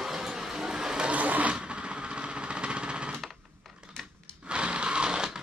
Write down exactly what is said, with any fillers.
(no speech)